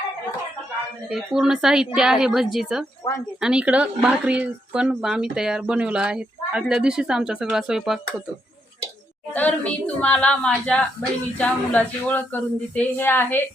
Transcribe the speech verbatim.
हे पूर्ण साहित्य आहे भज्जीचं. आणि इकडं भाकरी पण आम्ही तयार बनवलं आहे. आदल्या दिवशीच आमचा सगळा स्वयंपाक होतो. तर मी तुम्हाला माझ्या बहिणीच्या मुलाची ओळख करून देते. हे आहे